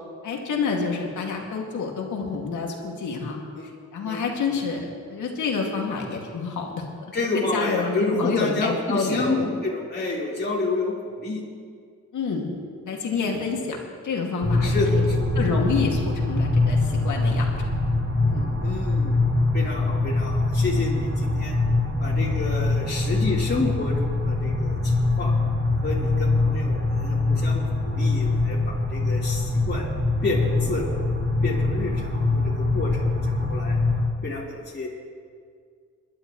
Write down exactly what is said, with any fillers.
哎，真的就是大家都做，都共同地促进哈。然后还真是，我觉得这个方法也挺好的，这个方跟家法呀就是和人朋友大家互相交流。这种，哎，有交流有鼓励。嗯，来经验分享，这个方法就是是的是的。更容易促成了这个习惯的养成。嗯。嗯，非常好非常好，谢谢你今天把这个实际生活中的这个情况，和你跟朋友们互相鼓励，来把这个习惯变成自然，变成日常的这个过程讲出来，非常感谢你。